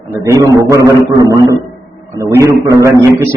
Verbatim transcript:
அந்த தெய்வம் ஒவ்வொருவருக்குள்ளும் உண்டு. அந்த உயிருக்குள்ளதான் இயக்கி